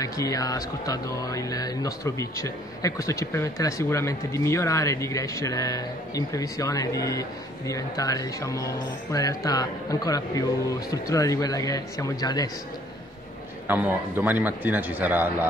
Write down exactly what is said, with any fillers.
a chi ha ascoltato il, il nostro pitch, e questo ci permetterà sicuramente di migliorare e di crescere in previsione di diventare, diciamo, una realtà ancora più strutturata di quella che siamo già adesso. Domani mattina ci sarà la